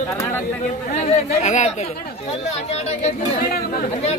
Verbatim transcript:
ಕರ್ನಾಟಕದಾಗ